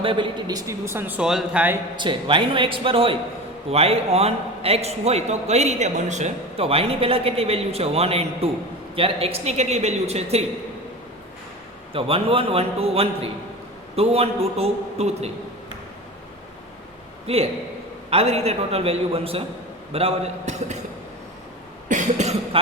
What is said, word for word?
Probability distribution solve થાય છે. વાયનું x પર હોય, વાય ઓન એક્સ હોય તો કઈ રીતે બનશે? તો વાયની પહેલાં કેટલી વેલ્યુ છે? One and two. જ્યારે એક્સની કેટલી વેલ્યુ છે? થ્રી. તો one one one two one three, two one two two two three. Clear? આવી રીતે ટોટલ વેલ્યુ બનશે. બરાબર છે.